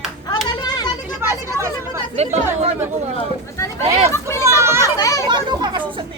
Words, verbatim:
May baka naman ako. Eh, makuha ka kasi.